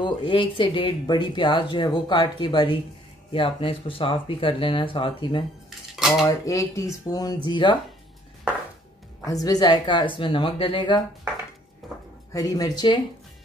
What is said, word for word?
तो एक से डेढ़ बड़ी प्याज जो है वो काट के बारीक, ये आपने इसको साफ भी कर लेना है साथ ही में। और एक टीस्पून ज़ीरा, हस्बे जायका इसमें नमक डलेगा, हरी मिर्चें